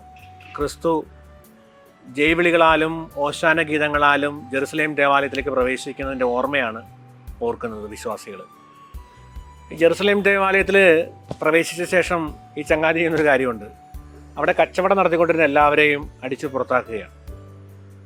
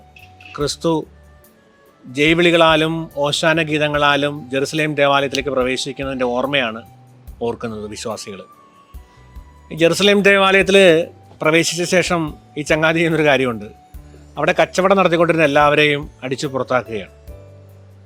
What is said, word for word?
ക്രിസ്തു ജൈവിളികളാലും ഓശാന ഗീതങ്ങളാലും ജെറുസലേം ദേവാലയത്തിലേക്ക് പ്രവേശിക്കുന്നതിൻ്റെ ഓർമ്മയാണ് ഓർക്കുന്നത് വിശ്വാസികൾ. ഈ ജെറുസലേം ദേവാലയത്തിൽ പ്രവേശിച്ച ശേഷം ഈ ചങ്ങാതി ചെയ്യുന്നൊരു കാര്യമുണ്ട്. അവിടെ കച്ചവടം നടത്തിക്കൊണ്ടിരുന്ന എല്ലാവരെയും അടിച്ചു പുറത്താക്കുകയാണ്.